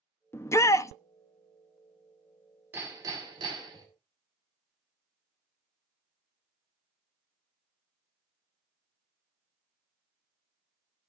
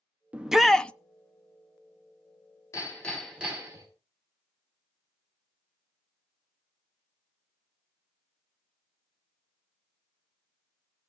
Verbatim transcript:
(no speech)